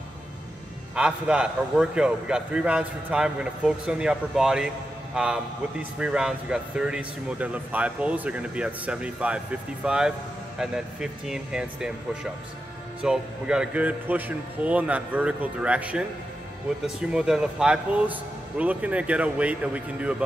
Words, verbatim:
After that, our workout, we got three rounds for time. We're gonna focus on the upper body. Um, with these three rounds, we got thirty sumo deadlift high pulls. They're gonna be at seventy-five fifty-five, and then fifteen handstand push-ups. So we got a good push and pull in that vertical direction. With the sumo deadlift high pulls, we're looking to get a weight that we can do about